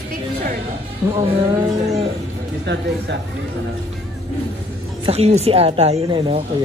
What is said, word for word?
Picture, no? Oo nga. It's not exactly. Sa Q C ata yun eh, no?